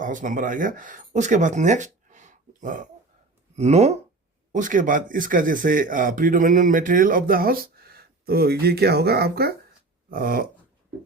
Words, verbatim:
House number आ गया। उसके बाद नेक्स्ट नो, उसके बाद इसका जैसे predominant material of the house, तो ये क्या होगा आपका